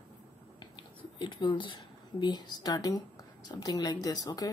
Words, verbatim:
it will be starting something like this. Okay,